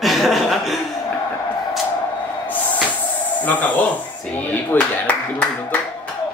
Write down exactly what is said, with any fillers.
¿Lo acabó? Sí, pues ya en el último minuto.